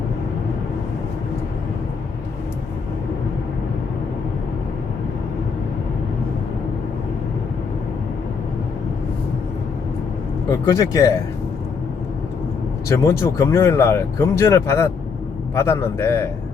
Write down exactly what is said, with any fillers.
엊그저께 저번 주 금요일날 금전을 받았, 받았는데